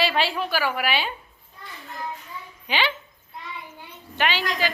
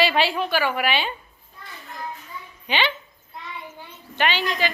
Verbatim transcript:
ભાઈ શું કરો ખરા હે હે કાંઈ નહીં.